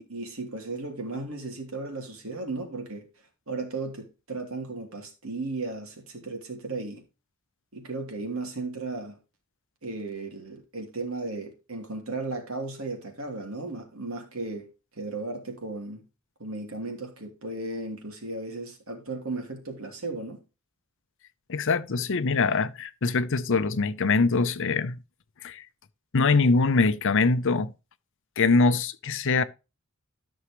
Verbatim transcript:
Y sí, pues es lo que más necesita ahora la sociedad, ¿no? Porque ahora todo te tratan como pastillas, etcétera, etcétera. Y, y creo que ahí más entra el, el tema de encontrar la causa y atacarla, ¿no? Má- más que, que drogarte con, con medicamentos que pueden inclusive a veces actuar como efecto placebo, ¿no? Exacto, sí, mira, respecto a esto de los medicamentos, eh, no hay ningún medicamento que nos, que sea